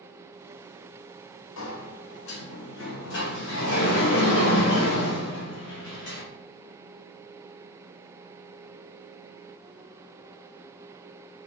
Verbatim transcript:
(no speech)